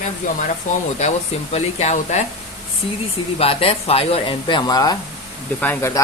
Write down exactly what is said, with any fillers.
जो हमारा फॉर्म होता है वो सिंपली क्या होता है, सीधी सीधी बात है फाइव और एन पे हमारा डिफाइन करता है।